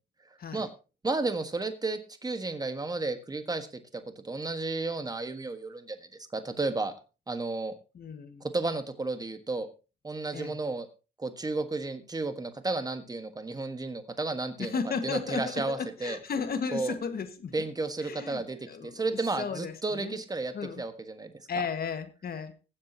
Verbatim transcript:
はい。まあ、まあ、でもそれって地球人が今まで繰り返してきたことと同じような歩みを寄るんじゃないですか。例えば、あの、うん。言葉のところで言うと、同じもええ。のをこう中国人中国の方が何て言うのか、日本人の方が何て言うのかっていうのを照らし合わせて、こうそうですね。勉強する方が出てきて、それって、まあ、そうずっとですね。歴史からやってうん。きたわけじゃないですええか。ええ、ええ。